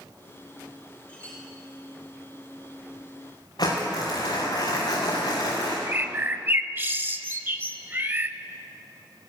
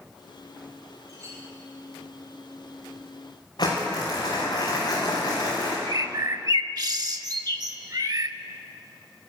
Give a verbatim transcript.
(no speech)